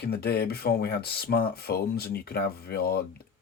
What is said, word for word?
in the day before we had smartphones and you could have your